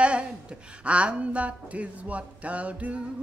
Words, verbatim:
And that is what I'll do.